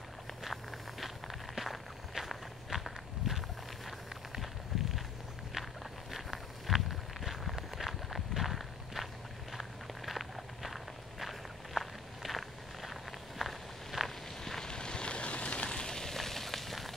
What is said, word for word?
(no speech)